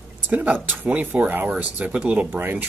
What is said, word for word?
It's been about twenty-four hours since I put the little brine